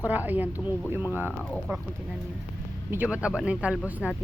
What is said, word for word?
okra. Ayan, tumubo yung mga okra kong tinanim. Medyo mataba na yung talbos natin.